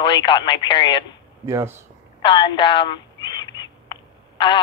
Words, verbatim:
gotten my period. Yes. And um,